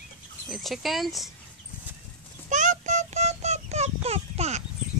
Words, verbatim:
The chickens?